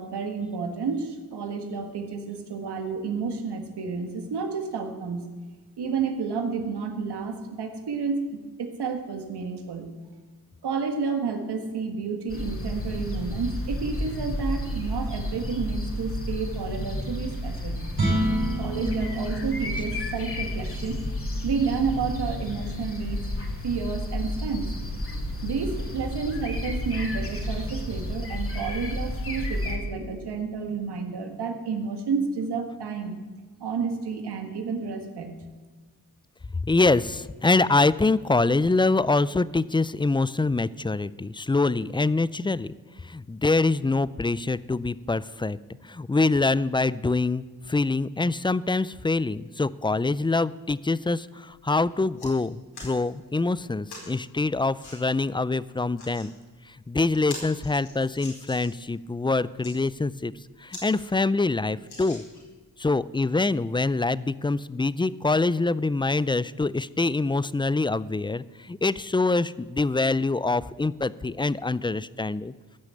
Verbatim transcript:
very important. College love teaches us to value emotional experiences, not just outcomes. Even if love did not last, the experience itself was meaningful. College love helps us see beauty in temporary moments. It teaches us that not everything needs to stay forever to be special. College love also teaches self reflection. We learn about our emotional needs, fears, and strengths. These lessons help us make better choices later, and college love stays with us like a gentle reminder that emotions deserve time, honesty, and even respect. Yes, and I think college love also teaches emotional maturity slowly and naturally. There is no pressure to be perfect. We learn by doing, feeling, and sometimes failing. So, college love teaches us how to grow through emotions instead of running away from them. These lessons help us in friendship, work, relationships, and family life too. So, even when life becomes busy, college love reminds us to stay emotionally aware. It shows us the value of empathy and understanding.